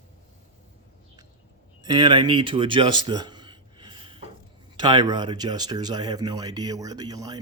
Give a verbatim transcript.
And I need to adjust the tie rod adjusters. I have no idea where the alignment